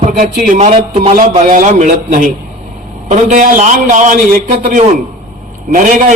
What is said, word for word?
प्रकारची इमारत तुम्हाला बघायला मिळत नाही. परंतु या लहान गावाने एकत्र येऊन नरेगा